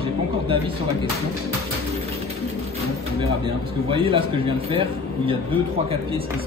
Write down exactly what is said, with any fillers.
J'ai pas encore d'avis sur la question. On verra bien. Parce que vous voyez là ce que je viens de faire, où il y a deux, trois, quatre pièces qui